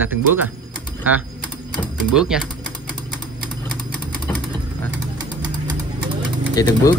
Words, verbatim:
từng bước à ha, từng bước nha. Vậy từng bước